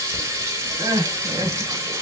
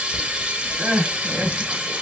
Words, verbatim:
(no speech)